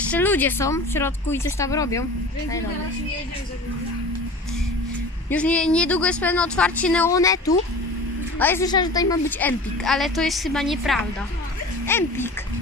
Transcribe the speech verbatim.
Jeszcze ludzie są w środku i coś tam robią. Więc teraz nie jedziemy za górę. Już nie, niedługo jest pewne otwarcie Neonetu. A ja słyszałem, że tutaj ma być Empik, ale to jest chyba nieprawda. Empik.